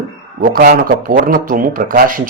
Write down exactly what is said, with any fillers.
ఒకానొక పూర్ణత్వము ప్రకాశించు